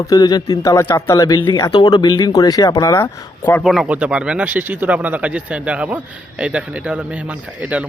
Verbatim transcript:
দেখছেন তিনতলা চারতলা বিল্ডিং, এত বড় বিল্ডিং করেছে আপনারা কল্পনা করতে পারবেন না। সেই চিত্র আপনাদের কাছে দেখাবো। এই দেখেন এটা হলো মেহমান, এটা হলো